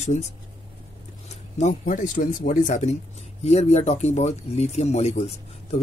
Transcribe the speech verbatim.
Students, now what students what is happening here? We are talking about lithium molecules. So